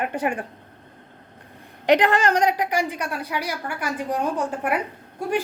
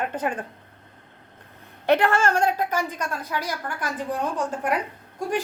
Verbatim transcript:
একটা শাড়ি দাও। এটা হবে আমাদের একটা কাঞ্জি কাতান শাড়ি, আপনারা কাঞ্জি বরমও বলতে পারেন। খুবই